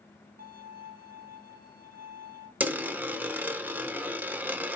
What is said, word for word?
(no speech)